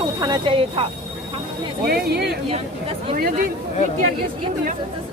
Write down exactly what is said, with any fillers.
उठाना चाहिए था। ये ये ये ये ये ये